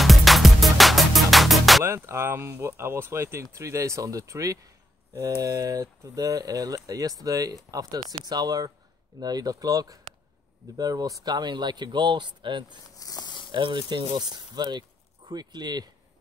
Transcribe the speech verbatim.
Um, I was waiting three days on the tree. Uh, today, uh, yesterday, after six hours, in eight o'clock, the bear was coming like a ghost, and everything was very quickly